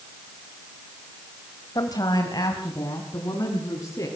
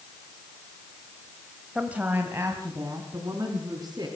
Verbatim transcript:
Some time after that, the woman grew sick